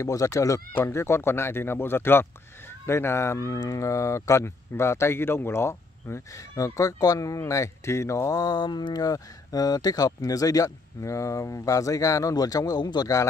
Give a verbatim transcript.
Bộ giật trợ lực, còn cái con còn lại thì là bộ giật thường. Đây là uh, cần và tay ghi đông của nó. Uh, cái con này thì nó uh, uh, tích hợp dây điện uh, và dây ga nó luồn trong cái ống ruột gà này.